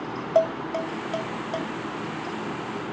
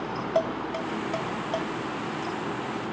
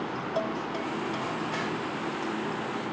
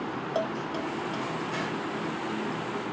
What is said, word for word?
(no speech)